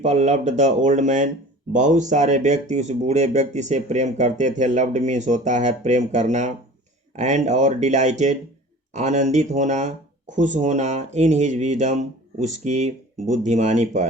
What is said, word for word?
Loved the old man, बहुत सारे व्यक्ति उस बूढ़े व्यक्ति से प्रेम करते थे। लव्ड मीन्स होता है प्रेम करना। एंड और डिलाइटेड, आनंदित होना, खुश होना। इन हिज विजडम, उसकी बुद्धिमानी पर।